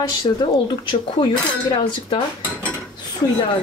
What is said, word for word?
Başladı. Oldukça koyu. Ben birazcık daha su ilave